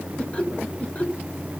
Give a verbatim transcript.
(no speech)